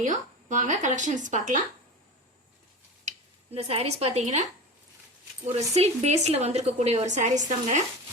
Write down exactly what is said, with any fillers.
வாங்க கலெக்ஷன்ஸ் பார்க்கலாம். இந்த சாரீஸ் பாத்தீங்கன்னா ஒரு சில்க் பேஸ்ல வந்திருக்கக்கூடிய ஒரு சாரீஸ் தாங்க.